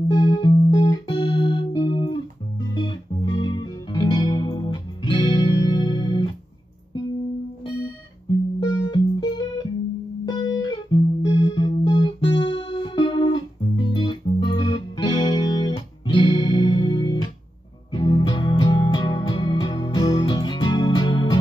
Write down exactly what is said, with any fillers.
(no speech)